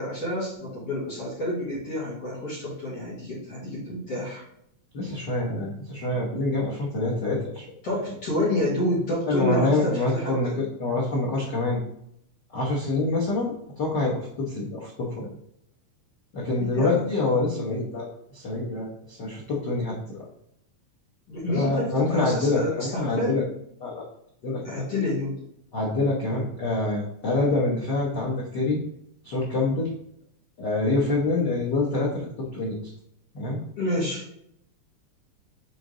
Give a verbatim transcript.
عشان بس نطبّله، بس على الكلام الجدية هيبقى هيخش توب عشرين عادي جدًا، عادي جدًا مرتاح. لسه شوية كمان، لسه شوية الجيل جاب ألفين وتلاتة توب عشرين يا dude توب عشرين لو لو هتفتح ندخل حد. نق لو هندخل نقاش كمان عشر سنين مثلًا أتوقع هيبقى في التوب ثري أو في التوب فايف لكن يا دلوقتي هو لسه بعيد لأ، لسه بعيد يعني، لسه مش في التوب عشرين حتى لأ. لا، لا، أنا ممكن أعدّلك، ممكن أعدّلك، لا، لأ، أعدّلك عِد لي يا dude. أعدّلك كمان آآ تعالَ نبدأ من الدفاع أنت عندك تيري، سول كامبل، آآ ريو فيرديناند، يعني دول تلاتة في التوب عشرين مثلًا تمام؟ ماشي.